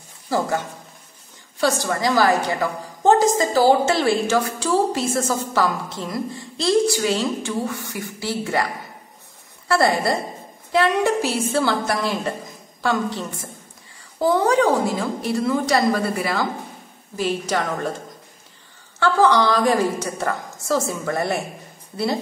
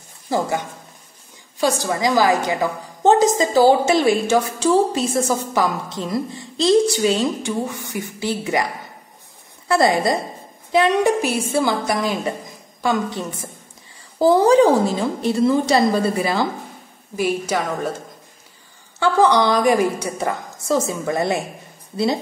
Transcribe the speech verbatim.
നോക്കാം. First one ഞാൻ വായിക്കാട്ടോ. What is the total weight of two pieces of pumpkin, each weighing two hundred fifty gram? അതായത് രണ്ട് piece മത്തങ്ങയുണ്ട്, pumpkins. ഓരോന്നിനും ഇരുന്നൂറ്റി അൻപത് ഗ്രാം വെയിറ്റ് ആണുള്ളത്. അപ്പോൾ ആകെ വെയിറ്റ് എത്ര? സോ സിമ്പിൾ അല്ലേ. ഇതിന്